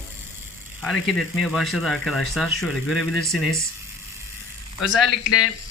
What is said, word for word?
hareket etmeye başladı arkadaşlar. Şöyle görebilirsiniz. Özellikle